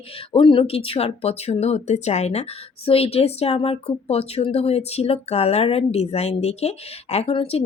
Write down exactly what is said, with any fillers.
অন্য কিছু আর পছন্দ হতে চায় না। সো এই ড্রেসটা আমার খুব পছন্দ হয়েছিল কালার অ্যান্ড ডিজাইন দেখে। এখন হচ্ছে